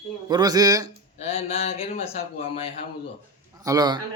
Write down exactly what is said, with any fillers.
ઉર્વશી ના કેરીમાં સાપુ આમાં હામું જો હાલો